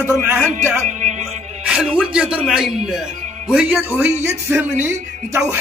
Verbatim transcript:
نهضر معاها نتاع بحال ولدي يهضر مع يماه، وهي وهي تفهمني نتاع